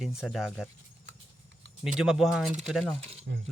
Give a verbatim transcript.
din sa dagat. Medyo mabuhangan dito dan, no? Hmm.